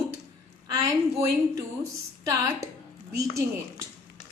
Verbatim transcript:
I am going to start beating it.